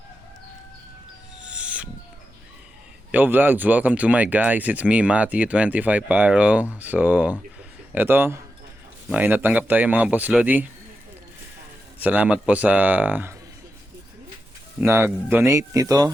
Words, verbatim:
Yo vlogs, welcome to my guys. It's me, Matthew twenty-five Pyro. So, eto, may natanggap tayo mga boss Lodi. Salamat po sa nag-donate nito.